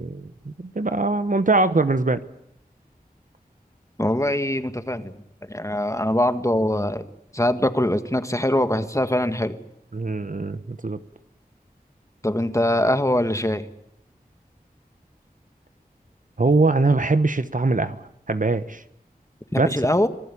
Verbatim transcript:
تبقى ممتعة أكتر بالنسبة لي. والله متفاهم يعني. انا أنا برضه ساعات باكل سناكس حلوه وبحسها فعلا حلو. مم، بالظبط. طب انت قهوه ولا شاي؟ هو أنا ما بحبش طعم القهوة، ما بحبهاش. بتحبش بس القهوه؟